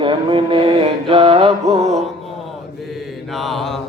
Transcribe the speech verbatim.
কেমনে যাব মদিনা।